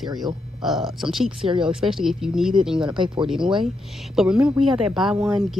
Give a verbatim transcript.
cereal, uh, some cheap cereal, especially if you need it and you're gonna pay for it anyway. But remember, we have that buy one get